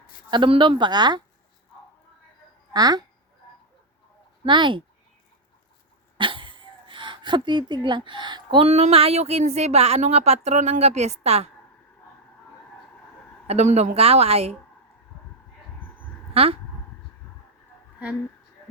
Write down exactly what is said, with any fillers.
Kadumdum pa ka? Ha? Nay? Katitig lang. Kung Mayo quince ba, ano nga patron ang gapiesta? Kadumdum ka, waay? Ha? Han